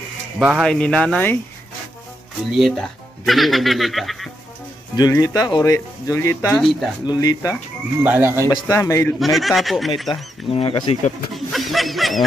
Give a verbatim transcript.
Bahay ni Nanay Julieta. Julieta. Julieta or Julieta? Julieta. Lolita. Bahala kayo. Basta may may tapo, may ta mga kasikap.